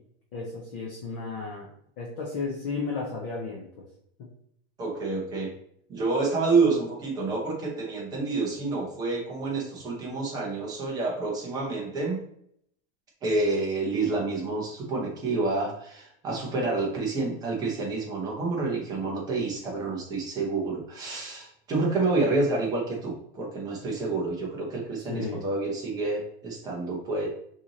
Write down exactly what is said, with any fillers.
Eso sí es una, esta sí, sí me la sabía bien, pues. Ok, ok. Yo estaba dudoso un poquito, ¿no? Porque tenía entendido, si no fue como en estos últimos años o ya próximamente, eh, el islamismo se supone que iba a superar al, cristian- al cristianismo, ¿no? Como religión monoteísta, pero no estoy seguro. Yo creo que me voy a arriesgar igual que tú, porque no estoy seguro. Yo creo que el cristianismo Sí. todavía sigue estando, pues